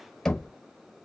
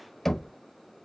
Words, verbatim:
(no speech)